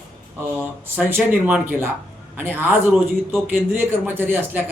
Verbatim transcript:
संशय निर्माण केला आणि आज रोजी तो केंद्रीय कर्मचारी असल्या